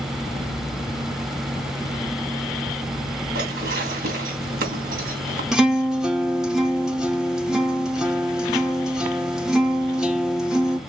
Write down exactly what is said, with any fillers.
(no speech)